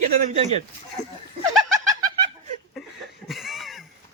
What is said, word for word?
Kita nagjanggit.